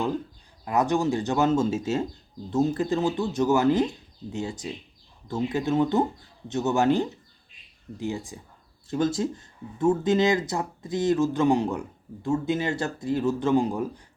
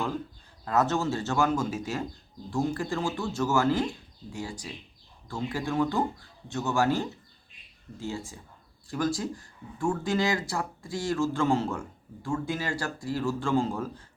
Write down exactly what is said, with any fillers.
রাজবন্দির জবানবন্দিতে ধূমকেতুর মতো যোগবাণী দিয়েছে। ধূমকেতুর মতো যোগবাণী দিয়েছে। কি বলছি? দুর্দিনের যাত্রী রুদ্রমঙ্গল, দুর্দিনের যাত্রী রুদ্রমঙ্গল